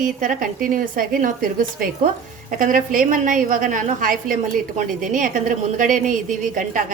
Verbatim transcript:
ಈ ಥರ ಕಂಟಿನ್ಯೂಸ್ ಆಗಿ ನಾವು ತಿರುಗಿಸ್ಬೇಕು. ಯಾಕಂದರೆ ಫ್ಲೇಮನ್ನು ಇವಾಗ ನಾನು ಹೈ ಫ್ಲೇಮಲ್ಲಿ ಇಟ್ಕೊಂಡಿದ್ದೀನಿ, ಯಾಕಂದರೆ ಮುಂದ್ಗಡೆನೇ ಇದ್ದೀವಿ, ಗಂಟಾಗ